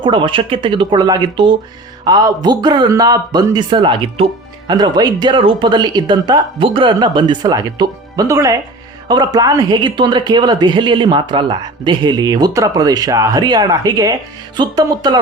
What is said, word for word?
ಕೂಡ ವಶಕ್ಕೆ ತೆಗೆದುಕೊಳ್ಳಲಾಗಿತ್ತು. ಆ ಉಗ್ರರನ್ನ ಬಂಧಿಸಲಾಗಿತ್ತು. ಅಂದರೆ ವೈದ್ಯರ ರೂಪದಲ್ಲಿ ಇದ್ದಂಥ ಉಗ್ರರನ್ನ ಬಂಧಿಸಲಾಗಿತ್ತು. ಬಂಧುಗಳೇ, ಅವರ ಪ್ಲಾನ್ ಹೇಗಿತ್ತು ಅಂದರೆ ಕೇವಲ ದೆಹಲಿಯಲ್ಲಿ ಮಾತ್ರ ಅಲ್ಲ, ದೆಹಲಿ, ಉತ್ತರ ಪ್ರದೇಶ, ಹರಿಯಾಣ ಹೀಗೆ ಸುತ್ತಮುತ್ತಲ